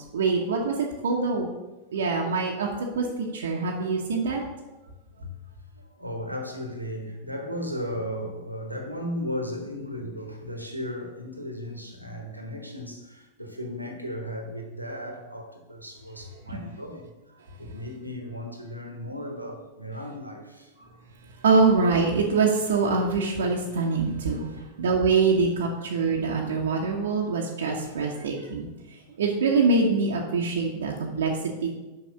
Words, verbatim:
Wait, what was it called though? Yeah, My Octopus Teacher. Have you seen that? Oh, absolutely. That was uh, uh, that one was incredible. The sheer intelligence and connections the filmmaker had with that octopus was mind blowing. It made me want to learn more about marine life. Oh, right. It was so uh, visually stunning, too. The way they captured the underwater world was just breathtaking. It really made me appreciate the complexity